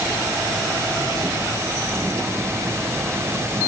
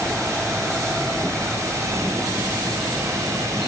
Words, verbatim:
(no speech)